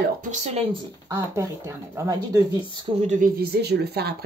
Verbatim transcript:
Alors, pour ce lundi, ah, Père éternel, on m'a dit de viser ce que vous devez viser, je vais le faire après.